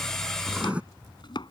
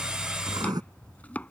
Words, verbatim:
(no speech)